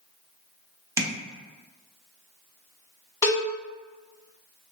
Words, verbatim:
(no speech)